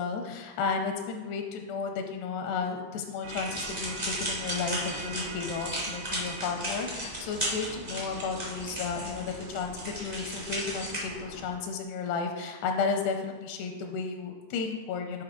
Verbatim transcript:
well. And it's been great to know that, you know, uh, the small chances that you've taken in your life have really paid off, making your partner. So it's great to know about those, uh, you know, that the chances that you were so brave enough to take those chances in your life. And that has definitely shaped the way you think or, you know,